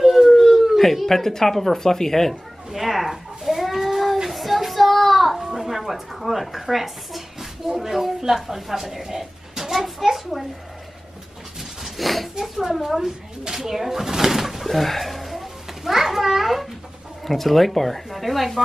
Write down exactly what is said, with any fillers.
Hey, pet the top of her fluffy head. Yeah. Ew, it's so soft. Look at what's called a crest. A little fluff on top of their head. That's this one. What's this one, Mom? Right here. What, Mom? That's a leg bar. Another leg bar.